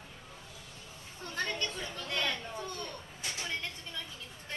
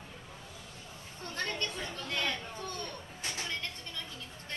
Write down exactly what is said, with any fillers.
そう慣れてくるとね、そうこれね次の日に使